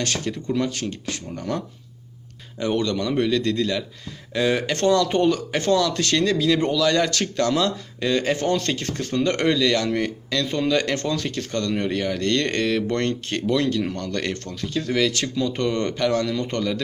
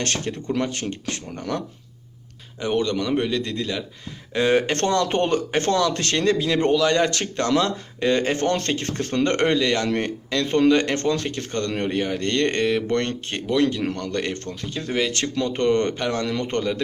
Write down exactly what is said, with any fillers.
şirketi kurmak için gitmiştim orada ama. Ee, orada bana böyle dediler. Ee, F on altı F on altı şeyinde yine bir olaylar çıktı ama e, F on sekiz kısmında öyle yani en sonunda F on sekiz kazanıyor ihaleyi. E, Boeing Boeing'in malı F on sekiz ve çift motor pervane motorları da